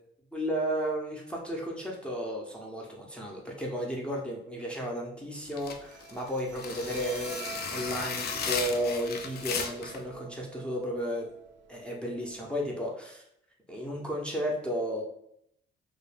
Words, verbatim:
Il, il fatto del concerto sono molto emozionato perché come ti ricordi mi piaceva tantissimo, ma poi proprio vedere online tipo i video quando stanno al concerto solo proprio è, è bellissimo. Poi tipo in un concerto.